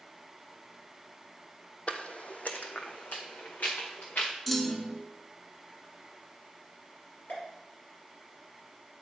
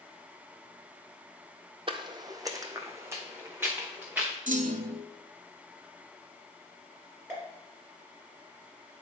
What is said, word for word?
(no speech)